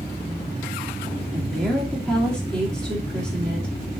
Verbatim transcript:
And there at the palace gates stood Percinet,